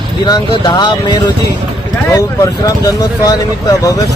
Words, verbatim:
दिनांक दहा मे रोजी भाऊ परशुराम जन्मोत्सवानिमित्त भव्य